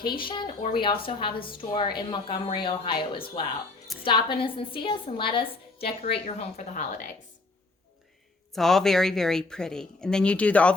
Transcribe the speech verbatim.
location, or we also have a store in Montgomery, Ohio as well. Stop in us and see us and let us decorate your home for the holidays. It's all very, very pretty. And then you do the, all